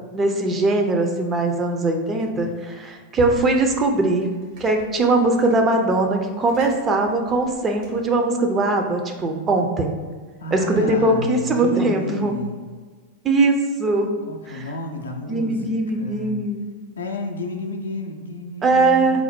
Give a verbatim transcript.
nesse gênero, assim, mais anos oitenta, que eu fui descobrir que tinha uma música da Madonna que começava com o sample de uma música do ABBA, tipo, ontem. Eu descobri tem pouquíssimo tempo. Isso! O nome da música? Gimme, gimme, gimme. É, gimme, gimme, gimme. É...